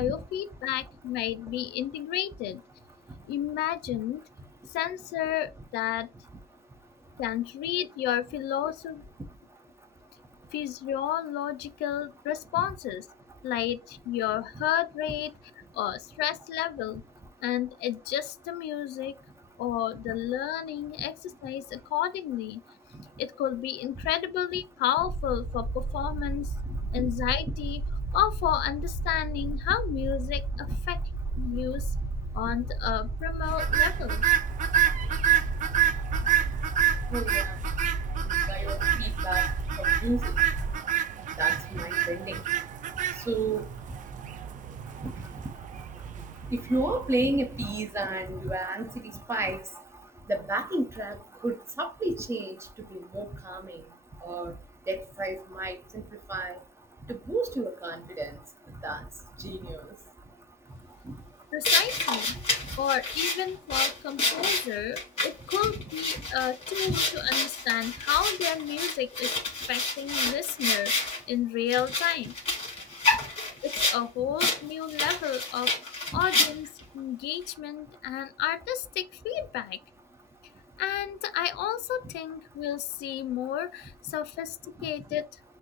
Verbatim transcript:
Biofeedback might be integrated. Imagine sensor that can read your philosophy physiological responses like your heart rate or stress level and adjust the music or the learning exercise accordingly. It could be incredibly powerful for performance, anxiety, or for understanding how music affects use on a primal level. Oh yeah, biofeedback for music. That's mind bending. So, if you are playing a piece and your anxiety spikes, the backing track could subtly change to be more calming, or the exercise might simplify to boost your confidence. That's genius. Precisely. Or even for composer, it could be a tool to understand how their music is affecting listener in real time. It's a whole new level of audience engagement and artistic feedback. And I also think we'll see more sophisticated